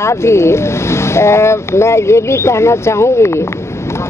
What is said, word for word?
साथ ही मैं ये भी कहना चाहूँगी